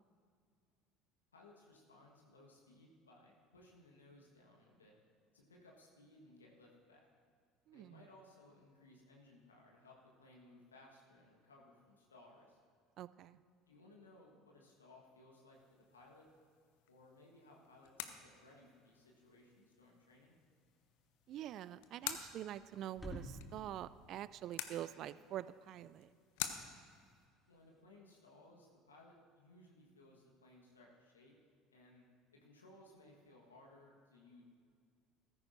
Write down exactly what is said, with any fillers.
Pilots respond to low speed by pushing the nose down a bit to pick up speed and get lift back. Hmm. They might also increase engine power to help the plane move faster and recover from stall risk. Okay. Do you want to know what a stall feels like for the pilot? Or maybe how pilots get ready for these situations during training? Yeah, I'd actually like to know what a stall actually feels like for the pilot. When the plane stalls, the pilot usually feels the plane start to shake, and the controls may feel harder to use.